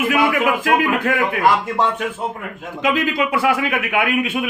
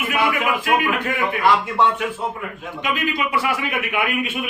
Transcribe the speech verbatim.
के बच्चे भी बखेरे थे। आपकी बात से सौ परसेंट। कभी भी कोई प्रशासनिक अधिकारी उनकी सुध